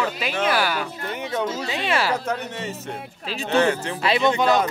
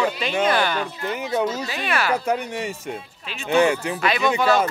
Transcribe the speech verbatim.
Portenha? Não, portenha, gaúcho e catarinense. Tem de tudo. É, tem um pouquinho Aí vamos falar de